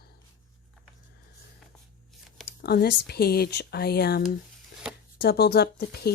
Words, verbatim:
On this page, I um, doubled up the page